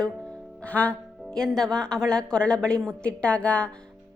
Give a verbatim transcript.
ಹಾ ಎಂದವ ಅವಳ ಕೊರಳ ಬಳಿ ಮುತ್ತಿಟ್ಟಾಗ